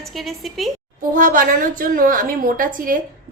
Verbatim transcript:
আজকের রেসিপি। পোহা বানানোর জন্য আমি মোটা চিড়ে